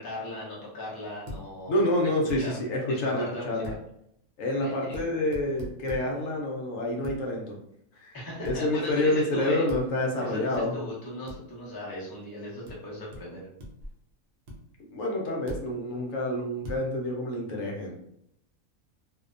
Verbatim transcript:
Tocarla, no tocarla, No, no, no no, sí, sí, sí, escuchar, escucharla, disfrutar la música. escucharla. En la parte Eh, de crearla, no, no, ahí no hay talento. Ese bueno, eso hemisferio de mi dices tú, cerebro ¿eh? no está Eso dices desarrollado. tú, tú no, tú no sabes, un día de estos te puedes sorprender. Bueno, tal vez, nu- nunca, nunca he entendido como el interés en